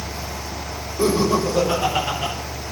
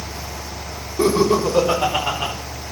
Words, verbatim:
(no speech)